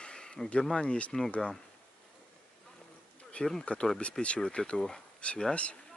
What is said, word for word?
В Германии есть много фирм, которые обеспечивают эту связь